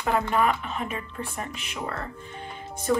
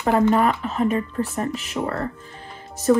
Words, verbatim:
but I'm not one hundred percent sure. So